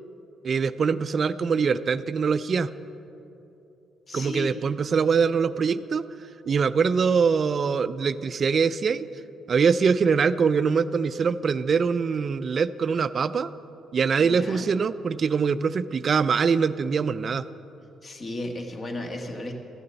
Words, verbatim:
Y después empezaron a dar como libertad en tecnología. Como sí. que después empezaron a guardarnos los proyectos. Y me acuerdo de electricidad que decía ahí, había sido general, como que en un momento nos hicieron prender un L E D con una papa y a nadie le funcionó porque como que el profe explicaba mal y no entendíamos nada. Sí, es que bueno, ese colegio